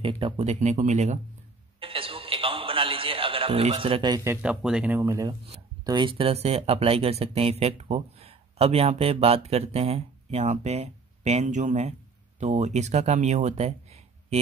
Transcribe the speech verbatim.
Effect आपको देखने को मिलेगा। फेसबुक अकाउंट बना लीजिए अगर तो इस तरह का इफेक्ट आपको देखने को मिलेगा। तो इस तरह से अप्लाई कर सकते हैं इफेक्ट को। अब यहाँ पे बात करते हैं, यहाँ पे पेन जूम है तो इसका काम ये होता है